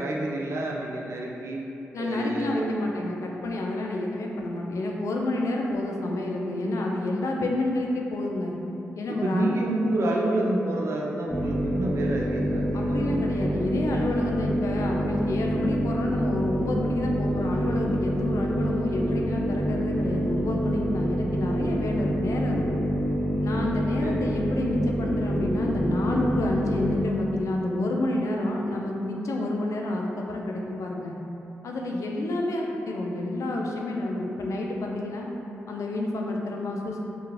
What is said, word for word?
காய்கறிலாம் நீங்க நறுக்கி, அ நான் நறுக்கிலாம் வைக்க மாட்டேங்க. கட் பண்ணி அதெல்லாம் நான் எதுவுமே பண்ண மாட்டேன். எனக்கு ஒரு மணி நேரம் போதும் சமையலுக்கு. ஏன்னா, அது எல்லா பெண்மண்களுக்குமே போதுங்க. ஏன்னா இப்ப ஒரு அ நீங்க வந்து ஒரு அலுவலகம் போறதா இருந்தா, உங்களுக்கு இன்னும் வேலை அதிகமா அப்படிலாம் இருக்குமே! கிடையாது. இதே அலுவலகத்த இப்ப அவங்களுக்கு ஏழு மணிக்கு போறோம்னா, நம்ம ஒரு ஒன்பது மணிக்கு தான் போப்போறோம். அலுவலகத்துக்கு எந்த ஒரு அலுவலகமும் எட்டரைக்கெல்லாம் திறக்கிறதே கிடையாது. ஒன்பது மணிக்கு தான். எனக்கு நெறைய வேலை இருக்கு. நேரம் இருக்கு. நான் அந்த நேரத்த எப்படி மிச்சப்படுத்துறேன் அப்படின்னா, இந்த நாலு டூ அஞ்சு எந்திரிக்கிறேன் பார்த்தீங்களா, அந்த ஒரு மணி நேரம் நமக்கு மிச்சம் ஒரு மணி நேரம் அதுக்கப்புறம் கிடைக்கும் பாருங்க. அதுல எல்லாமே ஆக்கிருவோம். எல்லா விஷயமே நடந்துரும். இப்ப நைட்டு பார்த்தீங்கன்னா, அந்த யூனிஃபார்ம் எடுத்துறோமா, ஷூஸ்